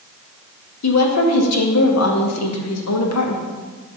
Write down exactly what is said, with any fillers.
He went from his chamber of honest into his own apartment.